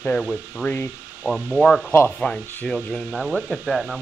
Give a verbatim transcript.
pair with three or more qualifying children. And I look at that and I'm